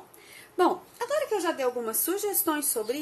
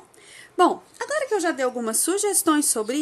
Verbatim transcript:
Bom, agora que eu já dei algumas sugestões sobre